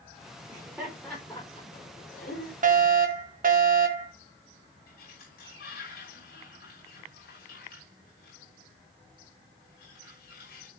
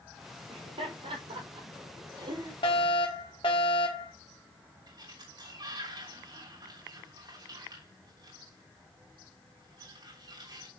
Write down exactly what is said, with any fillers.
(no speech)